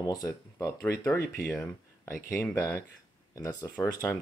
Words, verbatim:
Almost at about three thirty p m I came back, and that's the first time